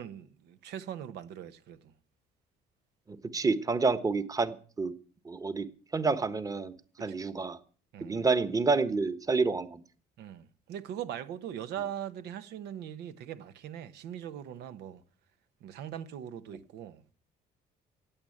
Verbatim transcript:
최소한으로 만들어야지 그래도. 그치. 당장 거기 간, 그, 뭐 어디 현장 가면은 간 그치. 이유가 그 음. 민간인, 민간인들 살리러 간 건데. 음. 근데 그거 말고도 여자들이 할 수 있는 일이 되게 많긴 해. 심리적으로나 뭐, 뭐 상담 쪽으로도 있고.